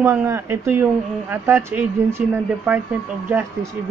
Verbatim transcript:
Mga ito yung attached agency ng Department of Justice.